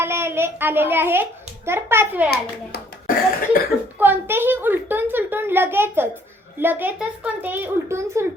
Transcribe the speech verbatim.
आलेले आलेले आहेत तर पाच वेळा आलेले आहेत. कोणतेही उलटून सुलटून लगेचच लगेचच कोणतेही उलटून सुलटून